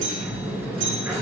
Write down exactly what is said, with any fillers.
(no speech)